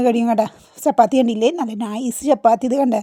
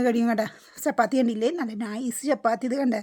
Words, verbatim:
കടിയും കണ്ട ചപ്പാത്തി കണ്ടില്ലേ, നല്ല നൈസ് ചപ്പാത്തി. ഇത് കണ്ടേ,